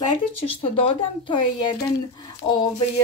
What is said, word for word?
Sljedeće što dodam, to je jedan ovaj,